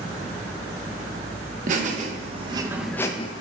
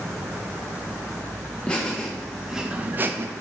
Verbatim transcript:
(no speech)